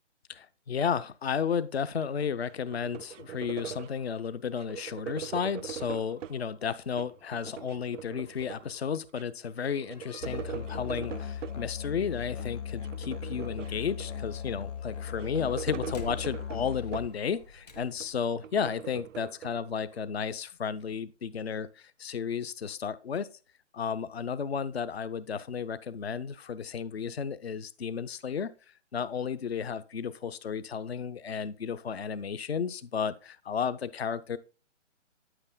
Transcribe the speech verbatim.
Yeah, I would definitely recommend for you something a little bit on the shorter side. So, you know, Death Note has only thirty-three episodes, but it's a very interesting, compelling mystery that I think could keep you engaged. Because, you know, like for me, I was able to watch it all in one day. And so, yeah, I think that's kind of like a nice, friendly beginner series to start with. Um, another one that I would definitely recommend for the same reason is Demon Slayer. Not only do they have beautiful storytelling and beautiful animations, but a lot of the characters